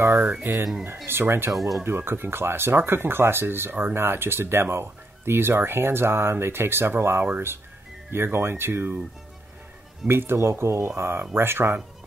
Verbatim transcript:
are in Sorrento, we'll do a cooking class. And our cooking classes are not just a demo. These are hands-on. They take several hours. You're going to meet the local uh, restaurant